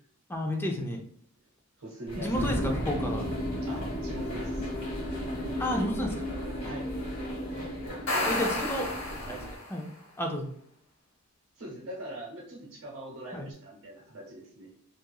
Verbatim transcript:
ああ、めっちゃいいですね。地元ですか、福岡が。あ、地元です。ああ、地元なんですか。はい。え、じゃあ、その、はい。あ、どうぞ。そうですね。だから、まあ、ちょっと近場をドライはい。ブしたみたいな形ですね。